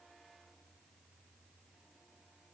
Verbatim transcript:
(no speech)